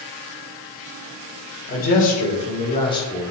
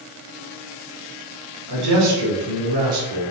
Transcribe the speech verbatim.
A gesture from the rascal